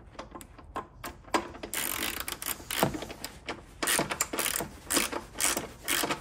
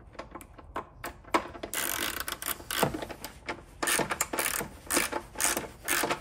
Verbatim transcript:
(no speech)